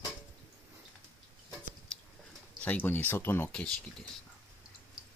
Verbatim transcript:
最後に外の景色です。